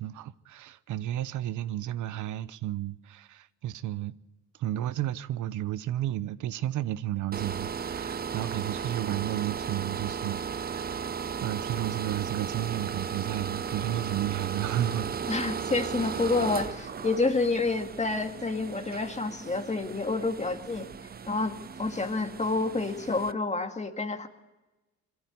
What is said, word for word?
嗯，好，感觉小姐姐你这个还挺，就是挺多这个出国旅游经历的，对签证也挺了解的，然后感觉出去玩的也挺，就是呃挺有这个这个经验感觉在的，感觉你挺厉害的。谢谢。不过我也就是因为在在英国这边上学，所以离欧洲比较近，然后同学们都会去欧洲玩儿，所以跟着他